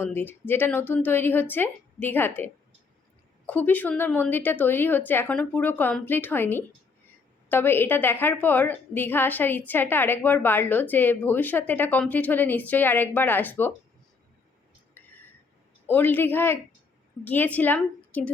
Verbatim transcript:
মন্দির, যেটা নতুন তৈরি হচ্ছে দীঘাতে। খুবই সুন্দর মন্দিরটা তৈরি হচ্ছে, এখনও পুরো কমপ্লিট হয়নি। তবে এটা দেখার পর দীঘা আসার ইচ্ছাটা আরেকবার বাড়লো, যে ভবিষ্যতে এটা কমপ্লিট হলে নিশ্চয়ই আরেকবার আসবো। ওল্ড দীঘা গিয়েছিলাম, কিন্তু